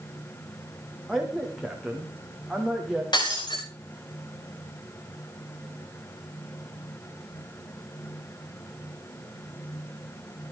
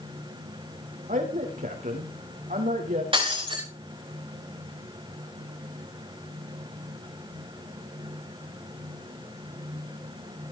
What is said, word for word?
I admit, Captain, I'm not yet...